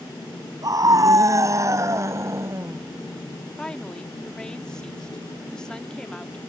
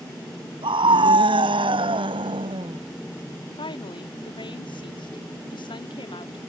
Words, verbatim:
Finally, he raised, the sun came out.